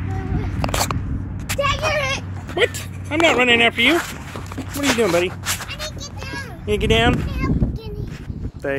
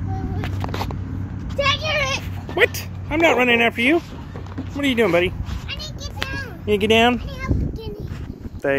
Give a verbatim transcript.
Dad, what? I'm not running after you. What are you doing, buddy? I need to get down. You need to get down? Yeah.